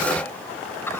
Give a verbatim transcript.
(no speech)